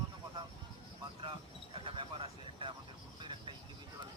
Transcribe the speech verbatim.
কথাবার্তা একটা ব্যাপার আছে, একটা আমাদের গ্রুপের একটা ইন্ডিভিজুয়াল